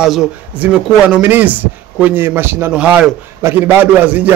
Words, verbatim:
ambazo zimekuwa nominees kwenye mashindano hayo, lakini bado hazija